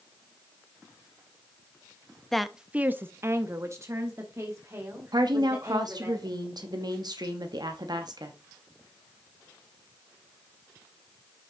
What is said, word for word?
That fiercest anger which turns the face pale. Party now crossed a ravine to the main stream of the Athabasca.